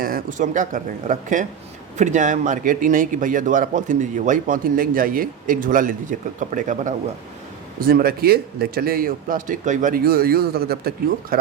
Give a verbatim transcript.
हैं उसको हम क्या कर रहे हैं, रखें, फिर जाएं मार्केट। ही नहीं कि भैया दोबारा पॉलीथीन दीजिए, वही पॉलीथीन लेके जाइए, एक झोला ले लीजिए कपड़े का बना हुआ, उसी में रखिए, ले चले। ये प्लास्टिक कई बार यूज़ यूज़ हो सकता है, जब तक कि वो खराब